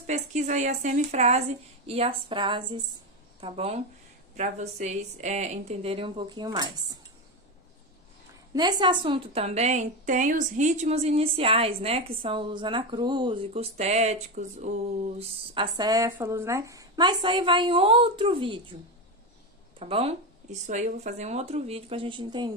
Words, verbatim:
pesquisa aí a semifrase e as frases, tá bom? Pra vocês é, entenderem um pouquinho mais. Nesse assunto também tem os ritmos iniciais, né? Que são os anacrúsicos, téticos, os acéfalos, né? Mas isso aí vai em outro vídeo, tá bom? Isso aí eu vou fazer um outro vídeo pra gente entender.